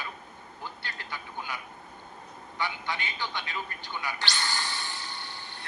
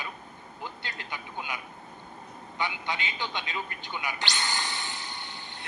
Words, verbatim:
ఒత్తిడిని తట్టుకున్నారు, తన తనేంటో తను నిరూపించుకున్నారు.